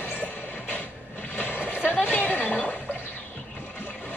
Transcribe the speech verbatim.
その程度なの？